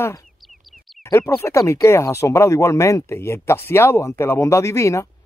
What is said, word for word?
El profeta Miqueas, asombrado igualmente y extasiado ante la bondad divina,